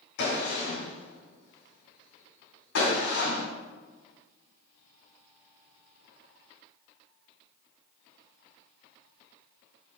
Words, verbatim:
(no speech)